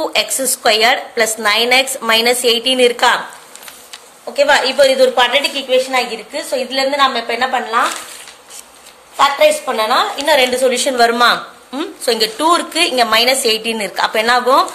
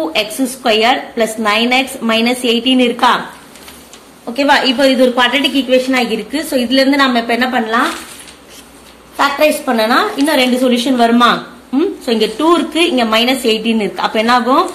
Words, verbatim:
x squared plus nine x minus eighteen இருக்கா ஓகேவா இப்போ இது ஒரு குவாட்ரேட்டிக் ஈக்குவேஷனா இருக்கு சோ இதுல இருந்து நாம இப்ப என்ன பண்ணலாம் ஃபேக்டரைஸ் பண்ணனா இன்னும் ரெண்டு சொல்யூஷன் வருமா சோ இங்க two இருக்கு இங்க minus eighteen இருக்கு அப்ப என்ன ஆகும்